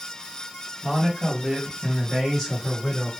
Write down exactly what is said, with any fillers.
Monica lived in the days of her widowhood.